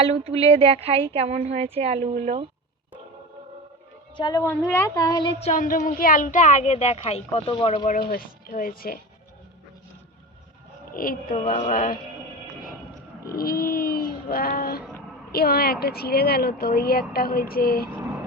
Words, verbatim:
আলু তুলে দেখাই কেমন হয়েছে আলুগুলো। চলো বন্ধুরা তাহলে চন্দ্রমুখী আলুটা আগে দেখাই কত বড় বড় হয়েছে। এই তো বাবা, ই বা এ একটা ছিঁড়ে গেল তো, এই একটা হয়েছে।